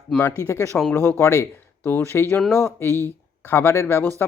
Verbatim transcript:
মাটি থেকে সংগ্রহ করে। তো সেই জন্য এই খাবারের ব্যবস্থা